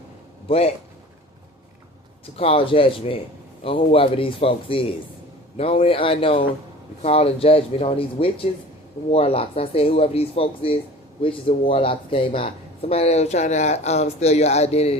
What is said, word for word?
but to call judgment on whoever these folks is. Known and unknown, we calling judgment on these witches and warlocks. I say whoever these folks is, witches and warlocks came out. Somebody that was trying to um, steal your identity.